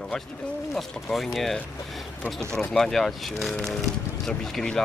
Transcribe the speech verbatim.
Tylko na spokojnie, po prostu porozmawiać, yy, zrobić grilla.